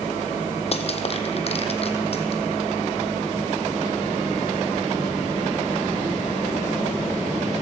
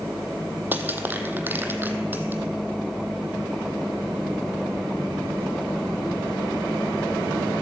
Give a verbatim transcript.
(no speech)